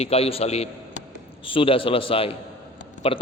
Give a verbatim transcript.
di kayu salib sudah selesai.